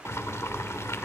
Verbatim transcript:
(no speech)